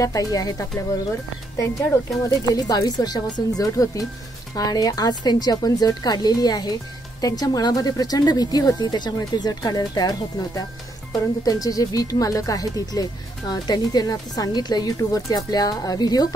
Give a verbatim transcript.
ताई आहेत आपल्याबरोबर. त्यांच्या डोक्यामध्ये गेली बावीस वर्षापासून जट होती आणि आज त्यांची आपण जट काढलेली आहे. त्यांच्या मनामध्ये प्रचंड भीती होती, त्याच्यामुळे ते जट काढायला तयार होत नव्हत्या. परंतु त्यांचे जे वीट मालक आहेत इथले, त्यांनी त्यांना सांगितलं, युट्यूबवरचे आपल्या व्हिडिओ